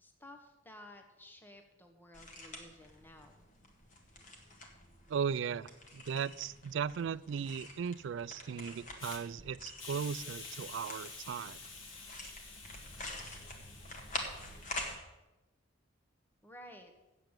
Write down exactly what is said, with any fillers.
Stuff that shape the world we live in now. Oh yeah, that's definitely interesting because it's closer to our time. Right.